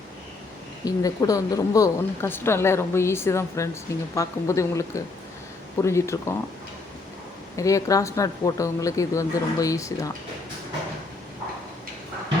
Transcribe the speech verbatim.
இந்த கூடை வந்து ரொம்ப ஒன்றும் கஷ்டம் இல்லை, ரொம்ப ஈஸி தான் ஃப்ரெண்ட்ஸ். நீங்கள் பார்க்கும்போது உங்களுக்கு புரிஞ்சிட்ருக்கோம். நிறைய கிராஸ் நாட் போட்டவங்களுக்கு இது வந்து ரொம்ப ஈஸி தான்.